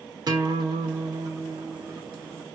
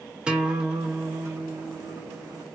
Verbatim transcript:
(no speech)